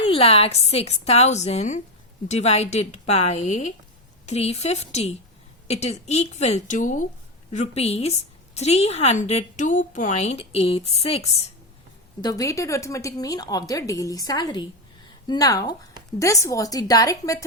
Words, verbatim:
one lakh six thousand divided by three hundred fifty. It is equal to rupees three hundred two point eight six, the weighted arithmetic mean of their daily salary. Now, this was the direct method